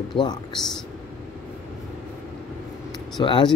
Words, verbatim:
blocks. So as you